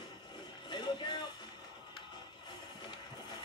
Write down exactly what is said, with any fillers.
Hey, look out!